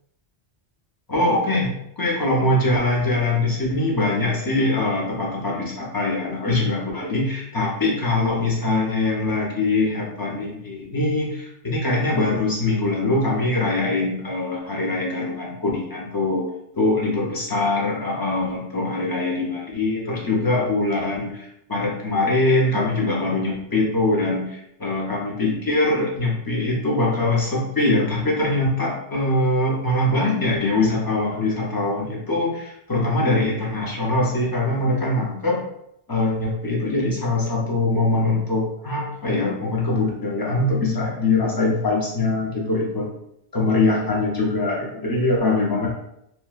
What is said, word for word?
Oh, oke. Oke, kalau mau jalan-jalan di sini banyak sih, eee, tempat-tempat wisata ya, namanya juga Bali. Tapi kalau misalnya yang lagi happening ini, ini kayaknya baru seminggu lalu kami rayain, eee, Hari Raya Galungan Kuningan tuh. Tuh libur besar heeh, untuk hari raya di Bali. Terus juga bulan Maret kemarin kami juga baru nyepi tuh dan, eee, kami pikir Nyepi itu bakal sepi ya, tapi ternyata, eee, malah banyak ya wisatawan-wisatawan itu, terutama dari internasional sih, karena mereka nganggep, eee, Nyepi itu jadi salah satu momen untuk, apa ya, momen kebudayaan untuk bisa dirasain vibes-nya gitu, ikut kemeriahannya juga gitu. Jadi rame banget.